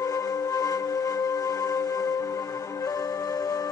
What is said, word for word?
(no speech)